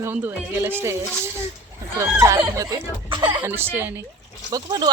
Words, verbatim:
जाऊन धुवायला गेला श्रेयश चार्जिंग होते आणि श्रेयाने बघ पण